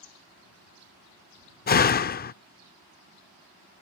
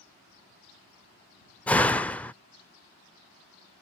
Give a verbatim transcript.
(no speech)